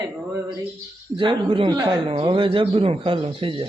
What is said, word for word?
જબરું ખાલો હવે જબરું ખાલો થઈ જાય